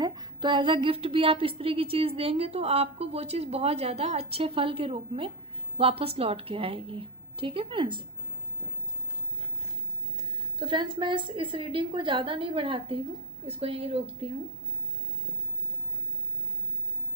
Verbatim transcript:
है। तो as a gift भी आप इस तरह की चीज़ देंगे तो आपको वो चीज़ बहुत ज़्यादा अच्छे फल के रूप में वापस लौट के आएगी। ठीक है फ्रेंड्स, तो फ्रेंड्स मैं इस इस रीडिंग को ज़्यादा नहीं बढ़ाती हूँ, इसको यहीं रोकती हूँ।